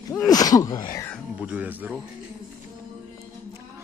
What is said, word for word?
Буду я здоров.